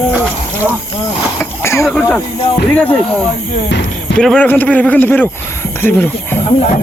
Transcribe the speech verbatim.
ঠিক আছে, বেরো বেরো এখান থেকে, বেরো এখান থেকে, বেরো বেরো।